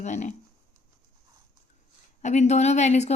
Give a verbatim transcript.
One है। अब इन दोनों वैल्यूज़ को